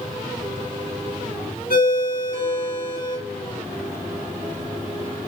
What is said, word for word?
(no speech)